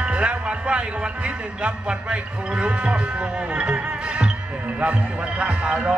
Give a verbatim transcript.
และวันไหว้กับวันที่หนึ่งครับวันไหว้ครูหรือพ่อครูครับที่วัดท่าคาร